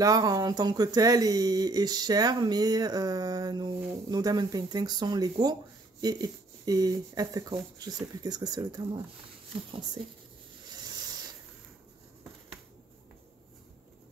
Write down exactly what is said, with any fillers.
L'art en tant que tel est, est cher, mais euh, nos, nos diamond paintings sont légaux et, et, et ethical. Je ne sais plus qu'est-ce que c'est le terme en, en français.